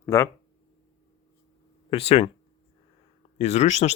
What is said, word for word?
Да? Присунь. І зручно